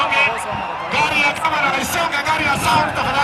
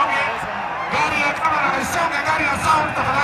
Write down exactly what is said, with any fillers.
gari ya sama na mai sauka gari ya sa